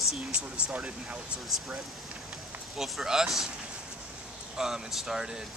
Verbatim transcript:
scene sort of started and how it sort of spread? Well, for us, um, it started